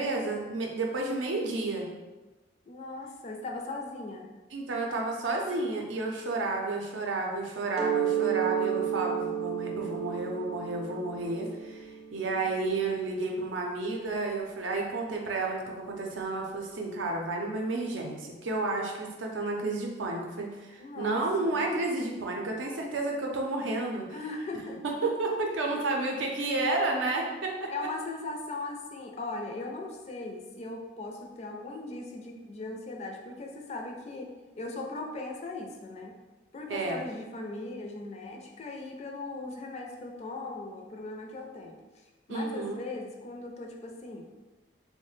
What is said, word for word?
depois de meio-dia. Nossa, você estava sozinha? Então, eu tava sozinha e eu chorava, eu chorava, eu chorava, eu chorava e eu falava, eu vou morrer, eu vou morrer, eu vou morrer, eu vou morrer. E aí eu liguei pra uma amiga, eu falei, aí contei pra ela o que estava acontecendo, ela falou assim, cara, vai numa emergência, porque eu acho que você tá tendo uma crise de pânico. Eu falei, não, não é crise de pânico, eu tenho certeza que eu tô morrendo. Que eu não sabia o que que era, né? É uma sensação assim, olha, eu não sei se eu posso ter algum indício de, de ansiedade, porque você sabe que eu sou propensa a isso, né? Por questões é. de família, genética e pelos remédios que eu tomo, o problema que eu tenho. Mas uhum. às vezes, quando eu tô tipo assim,